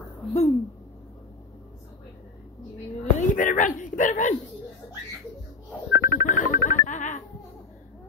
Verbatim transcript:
Boom. You better run. You better run.